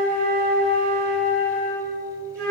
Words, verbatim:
(no speech)